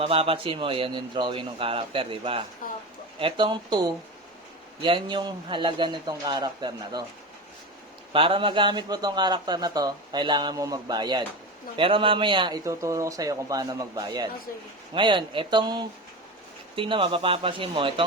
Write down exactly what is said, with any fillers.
Mapapansin mo, yan yung drawing ng character, di ba? Opo. Etong two, yan yung halaga nitong character na to. Para magamit mo tong character na to, kailangan mo magbayad. No. Pero mamaya, ituturo ko sa iyo kung paano magbayad. Oh, ngayon, etong, tingnan mo, mapapansin mo, itong